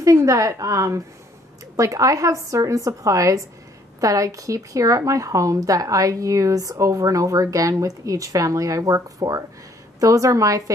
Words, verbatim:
thing that, um, like I have certain supplies that I keep here at my home that I use over and over again with each family I work for. Those are my things.